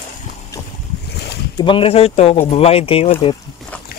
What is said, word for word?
Ibang resort to, pagbabayad kayo ulit.